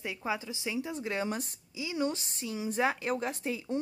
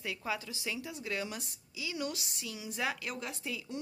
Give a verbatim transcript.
Gastei quatrocentas gramas e no cinza eu gastei um